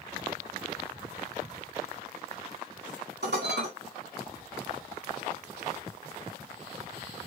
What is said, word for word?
(no speech)